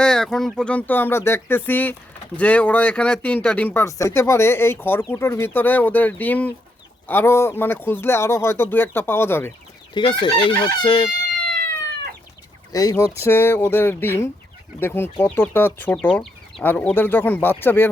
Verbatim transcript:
এখন পর্যন্ত আমরা দেখতেছি যে ওরা এখানে তিনটা ডিম পারছে। হইতে পারে এই খড়কুটোর ভিতরে ওদের ডিম আরও মানে খুঁজলে আরও হয়তো দু একটা পাওয়া যাবে। ঠিক আছে, এই হচ্ছে এই হচ্ছে ওদের ডিম, দেখুন কতটা ছোট। আর ওদের যখন বাচ্চা বের